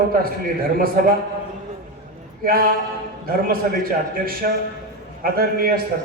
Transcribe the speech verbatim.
असलेली धर्मसभा, या धर्मसभेचे अध्यक्ष आदरणीय